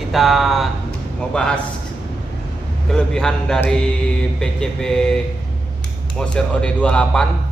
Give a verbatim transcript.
Kita mau bahas kelebihan dari P C B Moser O D dua puluh delapan.